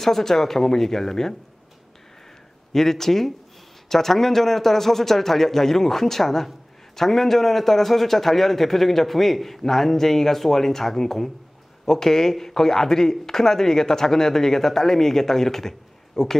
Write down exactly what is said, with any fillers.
서술자가 경험을 얘기하려면. 이해됐지? 자, 장면 전환에 따라 서술자를 달리, 야, 이런 거 흔치 않아. 장면 전환에 따라 서술자 달리하는 대표적인 작품이 난쟁이가 쏘아올린 작은 공. 오케이. 거기 아들이, 큰 아들 얘기했다, 작은 아들 얘기했다, 딸내미 얘기했다가 이렇게 돼. 오케이.